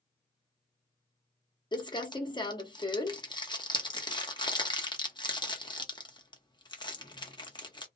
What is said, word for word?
Disgusting sound of food.